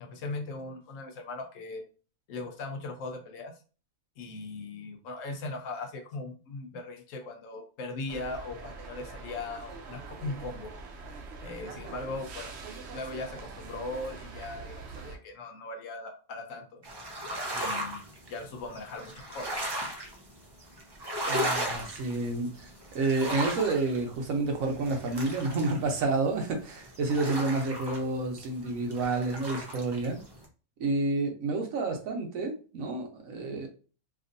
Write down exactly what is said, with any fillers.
especialmente un, uno de mis hermanos que le gustaban mucho los juegos de peleas. Y bueno, él se enojaba, hacía como un berrinche cuando perdía o cuando no le salía una, un combo. Eh, sin embargo, bueno, luego ya se acostumbró y ya sabía que no, no valía la, para tanto. Y ya lo supo manejar muchos juegos. Ah, sí. Eh, en eso de justamente jugar con la familia, no me ha pasado. He sido siempre más de juegos individuales, no de historia. Y me gusta bastante, ¿no? Eh,